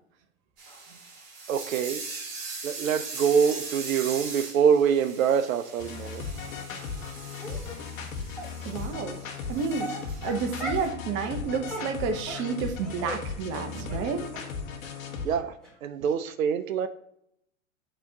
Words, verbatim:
Okay, let, let's go to the room before we embarrass ourselves more. Wow. I mean, uh, the sea at night looks like a sheet of black glass, right? Yeah, and those faint lines.